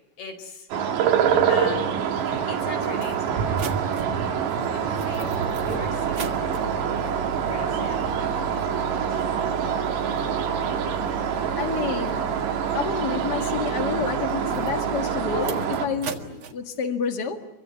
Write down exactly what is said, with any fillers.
It's um, it's sensory based. I mean, I would leave my city. I really like it. It's the best place to live if I would stay in Brazil.